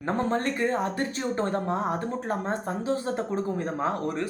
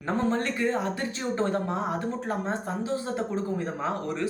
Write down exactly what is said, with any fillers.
நம்ம மல்லிக்கு அதிர்ச்சி ஊட்டும் விதமா, அது மட்டும் இல்லாம சந்தோஷத்தை கொடுக்கும் விதமா ஒரு